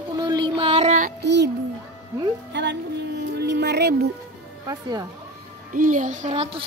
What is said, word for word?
delapan puluh lima ribu. Hmm? delapan puluh lima ribu. Pas ya? Iya, seratus